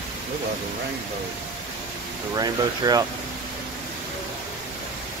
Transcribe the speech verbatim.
Look like a rainbow. The rainbow trout.